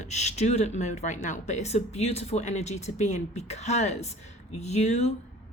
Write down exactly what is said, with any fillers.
student mode right now, but it's a beautiful energy to be in because you